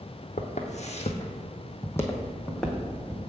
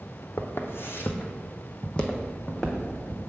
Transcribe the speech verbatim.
(no speech)